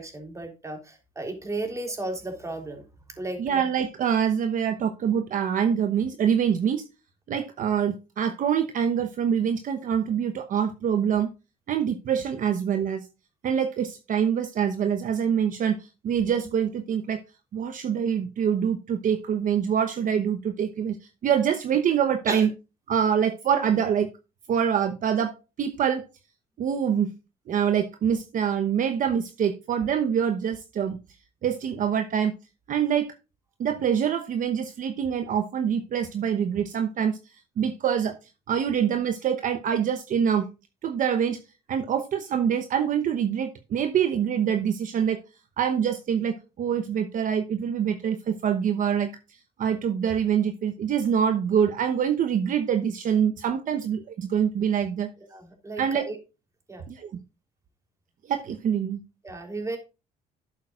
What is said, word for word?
but uh, uh, it rarely solves the problem. Like, Yeah, like uh, as we are talk about uh, anger means revenge means like uh, a chronic anger from revenge can contribute to heart problem and depression as well as, and like it's time waste as well as as I mentioned, we're just going to think like what should I do, do to take revenge, what should I do to take revenge, we are just waiting our time uh like for other like for uh, other people who uh, like mis- uh, made the mistake, for them we are just um, wasting our time. And like the pleasure of revenge is fleeting and often replaced by regret sometimes, because uh, you did the mistake and I just you know took the revenge, and after some days I'm going to regret, maybe regret that decision, like I'm just think like, oh it's better, I it will be better if I forgive her, like I took the revenge, it will, it is not good, I'm going to regret the decision, sometimes it's going to be like that. yeah, And like like, it, yeah, yeah, yeah, yeah, continue. yeah, revenge